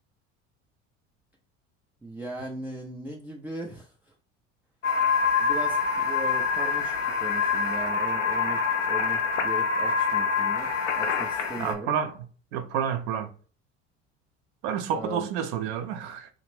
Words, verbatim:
Yani ne gibi? Biraz e, karmaşık bir konu şimdi yani ör- örnek örnek verip açmayayım şimdi. Açmak Ha, istemiyorum. problem yok, problem yok, problem. Böyle sohbet olsun E, diye soruyorum.